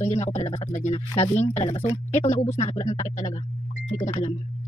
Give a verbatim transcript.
So, hindi na ako palalabas katulad niya na laging palalabas. So, ito naubos na at wala ng takip talaga. Hindi ko na alam.